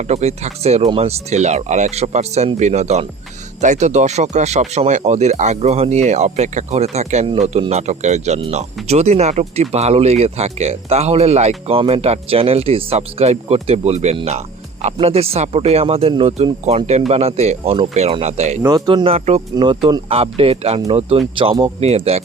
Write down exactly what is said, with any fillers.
নাটকেই থাকছে romance thriller আর একশো পার্সেন্ট বিনোদন। তাই তো দর্শকরা সবসময় অধীর আগ্রহ নিয়ে অপেক্ষা করে থাকেন নতুন নাটকের জন্য। যদি নাটকটি ভালো লেগে থাকে তাহলে লাইক, কমেন্ট আর চ্যানেলটি সাবস্ক্রাইব করতে ভুলবেন না। আপনাদের সাপোর্টে আমাদের নতুন কন্টেন্ট বানাতে অনুপ্রেরণা দেয়। নতুন নাটক, নতুন আপডেট আর নতুন চমক নিয়ে দেখ